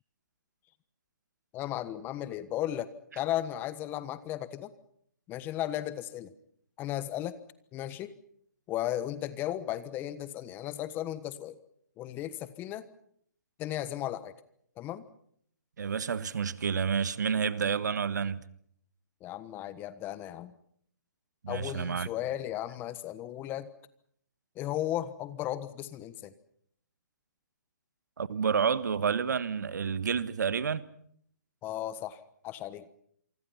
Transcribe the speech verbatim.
يا معلم عامل ايه؟ بقول لك تعالى، انا عايز العب معاك لعبه كده. ماشي، نلعب لعبه اسئله. انا اسالك ماشي و... وانت تجاوب بعد كده. ايه انت تسالني، انا اسالك سؤال وانت سؤال، واللي يكسب فينا التاني يعزمه على حاجه. تمام. يا باشا مفيش مشكلة، ماشي. مين هيبدأ، يلا أنا ولا أنت؟ يا عم عادي، ابدا انا يا عم. ماشي أنا اول معاك. سؤال يا عم اساله لك: ايه هو اكبر عضو في جسم الانسان؟ أكبر عضو غالبا الجلد تقريبا. اه صح، عاش عليك.